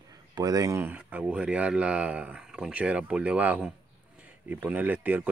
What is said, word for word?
pueden agujerear la ponchera por debajo y ponerle estiércol